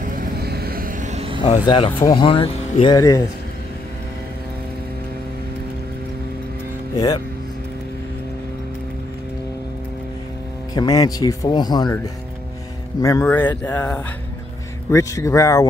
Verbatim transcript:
Uh, is that a four hundred? Yeah, it is. Yep. Comanche four hundred. Remember at uh, Richard Power